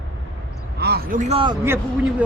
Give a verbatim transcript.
아, 여기가 위에 부분이고요.